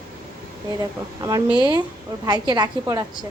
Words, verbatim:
এই দেখো আমার মেয়ে ওর ভাইকে রাখি পরাচ্ছে।